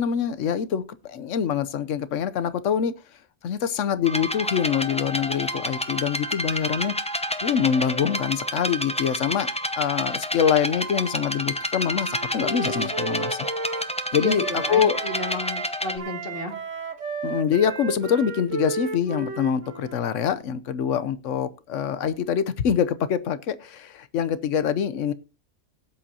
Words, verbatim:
Namanya, ya itu, kepengen banget, saking kepengennya karena aku tahu nih, ternyata sangat dibutuhin loh di luar negeri itu I-T dan gitu bayarannya, uh, membagongkan sekali gitu ya, sama, eee, skill lainnya itu yang sangat dibutuhkan memasak, aku nggak bisa sama sekali memasak. Jadi Iya iya, aku I-T memang lagi kenceng ya. mhm, jadi aku sebetulnya bikin tiga C V, yang pertama untuk retail area, yang kedua untuk, eee, I-T tadi tapi nggak kepakai-pakai, yang ketiga tadi in